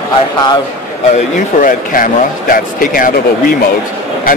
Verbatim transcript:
I have an infrared camera that's taken out of a remote, and